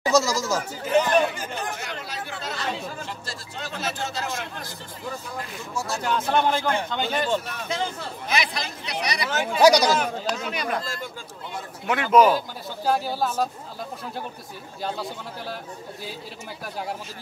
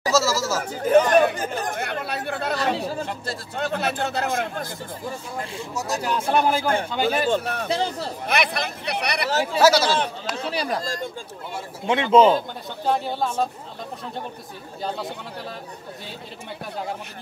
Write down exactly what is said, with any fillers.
বদলা বদলা আসসালামু আলাইকুম সবাইকে এই সালাম দিতে স্যার এই কথা শুনি আমরা মনির বো মানে সবচেয়ে আগে হলো আল্লাহ আল্লাহর প্রশংসা করতেছি যে আল্লাহ সুবহানাহু ওয়া তাআলা যে এরকম একটা জায়গার মধ্যে